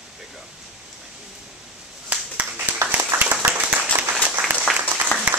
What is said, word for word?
pick up.